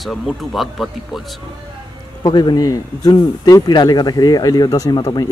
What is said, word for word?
मुटु भतभती पोल्छ। पक्कै पनि जुन त्यही पीडाले गर्दाखेरि अहिले यो दशैंमा तपाईं